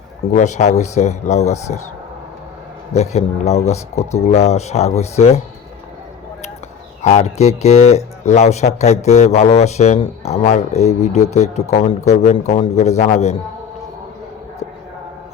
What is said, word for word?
গুলা শাক হয়েছে লাউ গাছের, দেখেন লাউ গাছ কতগুলা শাক হয়েছে। আর কে কে লাউ শাক খাইতে ভালোবাসেন আমার এই ভিডিওতে একটু কমেন্ট করবেন, কমেন্ট করে জানাবেন।